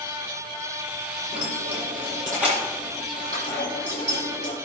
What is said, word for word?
(no speech)